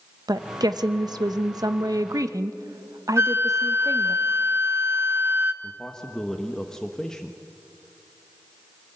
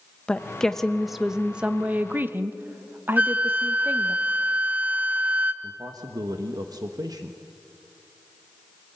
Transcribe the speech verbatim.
But guessing this was in some way a greeting, I did the same thing then. Impossibility of salvation.